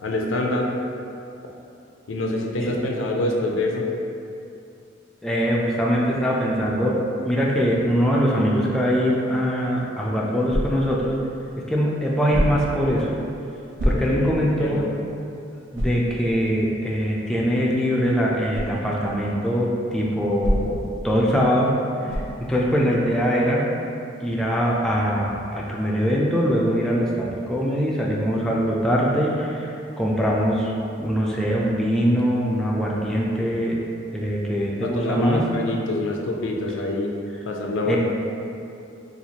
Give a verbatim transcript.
al stand-up. Y no sé si tengas pensado algo después de eso. Eh, justamente estaba pensando, mira que uno de los amigos que va a ir a, a jugar bolos con nosotros, es que él va a ir más por eso, porque él me comentó de que eh, tiene libre la, eh, el apartamento tipo todo el sábado, entonces pues la idea era ir a, a, al primer evento, luego ir al stand-up comedy, salimos a lo tarde, compramos, no sé, un vino, un aguardiente, eh, que te gusta más, unos unas copitas ahí, pasando. Eh,